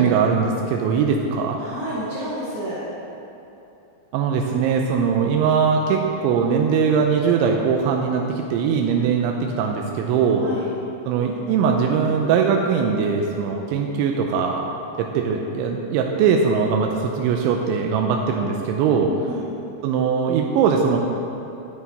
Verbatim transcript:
があるんですけど、いいですか？はい、もちろんです。あのですね、その、今結構年齢がにじゅう代後半になってきて、いい年齢になってきたんですけど、はい。その、今自分大学院でその研究とかやってるややって、その頑張って卒業しようって頑張ってるんですけど、うん。その一方でその